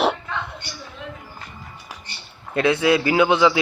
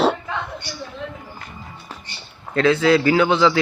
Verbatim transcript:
এটা হচ্ছে ভিন্ন প্রজাতি